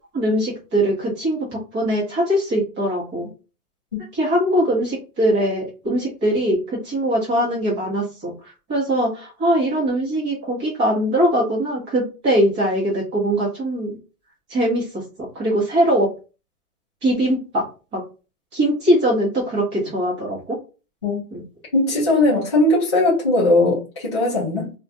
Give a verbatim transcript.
음식들을 그 친구 덕분에 찾을 수 있더라고. 특히 한국 음식들의 음식들이 그 친구가 좋아하는 게 많았어. 그래서 아, 이런 음식이 고기가 안 들어가구나. 그때 이제 알게 됐고 뭔가 좀 재밌었어. 그리고 새로워. 비빔밥, 막 김치전은 또 그렇게 좋아하더라고. 어, 김치전에 막 삼겹살 같은 거 넣기도 하지 않나?